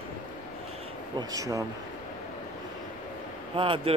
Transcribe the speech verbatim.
Başkan. Ha,